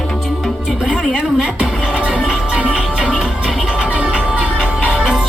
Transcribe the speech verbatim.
But have you ever met